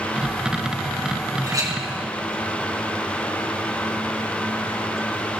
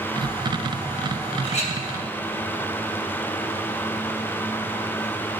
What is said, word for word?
(no speech)